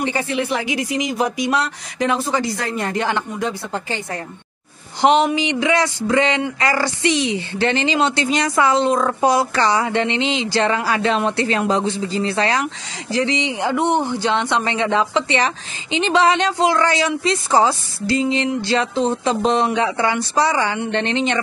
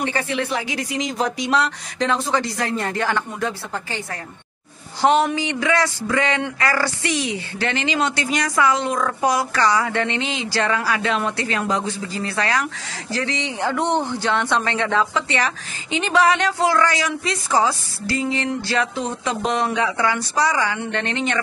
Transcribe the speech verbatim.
Dikasih list lagi di sini Fatima, dan aku suka desainnya. Dia anak muda bisa pakai, sayang. Homey dress brand R C, dan ini motifnya salur polka, dan ini jarang ada motif yang bagus begini, sayang. Jadi aduh, jangan sampai nggak dapet ya. Ini bahannya full rayon viscose, dingin, jatuh, tebel, nggak transparan, dan ini nyerap